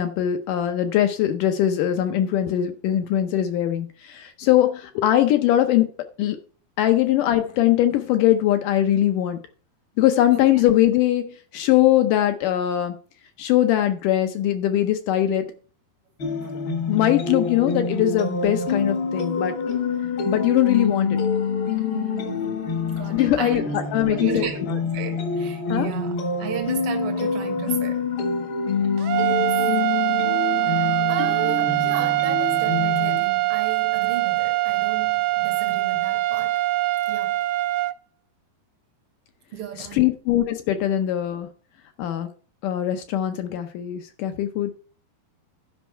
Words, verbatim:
example, uh, the dress dresses uh, some influencer is, influencer is wearing. So I get a lot of in, I get, you know, I tend, tend to forget what I really want, because sometimes the way they show that uh, show that dress, the, the way they style it might look, you know, that it is the best kind of thing, but but you don't really want it. So do I am I making sense or not? Right. Huh? Yeah, I understand what you're trying to say. Yes. Uh, yeah, that is definitely a thing. I agree with it. I don't disagree with that part. Yeah, your turn. Street food is better than the uh, uh, restaurants and cafes. Cafe food.